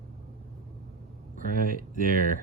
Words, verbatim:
right there.